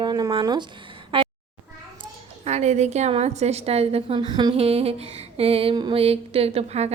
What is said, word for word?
মানে মানুষ। আর এদিকে আমার চেষ্টায় দেখুন আমি একটু একটু ফাঁকা